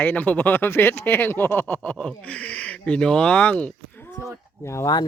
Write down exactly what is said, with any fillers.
น้ำบ่เพชรแห้งบ่พี่น้องอย่าว่า